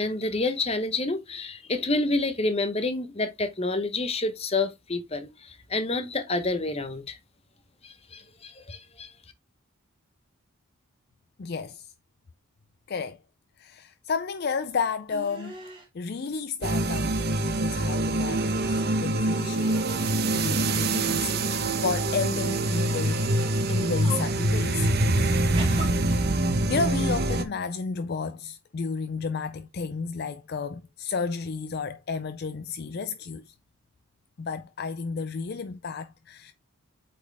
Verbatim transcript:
And the real challenge, you know, it will be like remembering that technology should serve people and not the other way around. Yes, correct. Something else that um, really stands out to me is how devices can reshape for elderly people in very subtle ways. You know, we often imagine robots during dramatic things like um, surgeries or emergency rescues. But I think the real impact